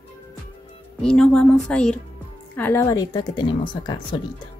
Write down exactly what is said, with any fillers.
Y nos vamos a ir a la vareta que tenemos acá solita.